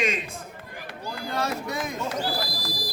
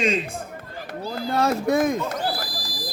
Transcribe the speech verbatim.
Nice beat.